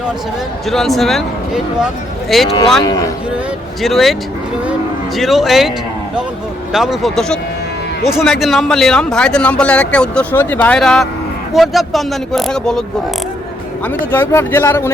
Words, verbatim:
Zero one seven eight one zero eight zero eight double four. দর্শক প্রথম একদিন number নিলাম, ভাইদের নাম্বার নেওয়ার একটা উদ্দেশ্য হচ্ছে ভাইরা পর্যাপ্ত আমদানি করে থাকে বলদ গরু। আমি তো জয়পুরহাট জেলার